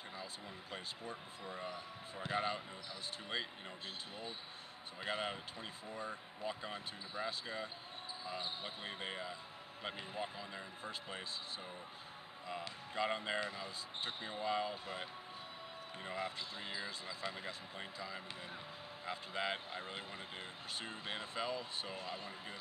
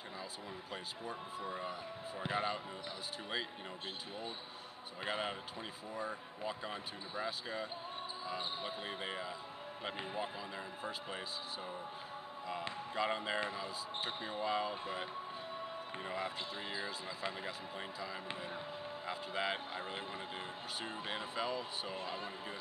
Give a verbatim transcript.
And I also wanted to play a sport before uh, before I got out, and I was too late, you know, being too old. So I got out at twenty-four, walked on to Nebraska. Uh, luckily, they uh, let me walk on there in the first place. So uh, got on there, and I was took me a while, but you know, after three years, and I finally got some playing time, and then after that, I really wanted to pursue the N F L. So I wanted to get a